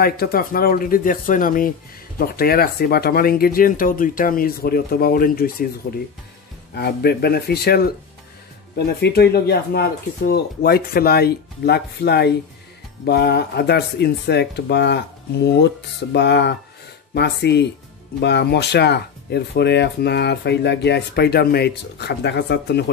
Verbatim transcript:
একটা তো আপনারা অলরেডি দেখছেন আমি নকটাইয়া রাখছি, বাট আমার ইনগ্রেডিয়েন্টটাও দুইটা আমি ইউজ করি, অথবা অরেঞ্জ জুইস ইউজ করি। আর বেনিফিশিয়াল বেনিফিট হইল গিয়ে আপনার কিছু হোয়াইট ফ্লাই, ব্ল্যাক ফ্লাই বা আদার্স ইনসেক্ট বা মোথ বা মাছি বা মশা, এরপরে আপনার ফাইলা গিয়া স্পাইডার মেট খাদ্যা খাঁচার